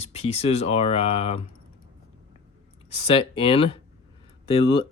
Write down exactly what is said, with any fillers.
pieces are uh, set in. They